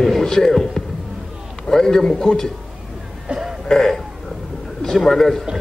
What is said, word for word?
Mucheo waende mkute eh simba